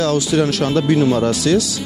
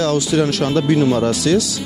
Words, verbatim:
Avusturya'nın şu anda bir numarasıyız.